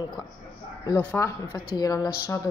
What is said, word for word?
Comunque lo fa, infatti gliel'ho lasciato